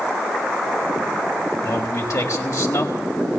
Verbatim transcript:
Have we taken snow?